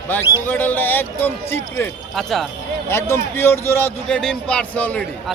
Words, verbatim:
ভাই কোকাটেলটা একদম chip rate. আচ্ছা, একদম পিওর জোড়া, দুটো ডিম পারছে অলরেডি।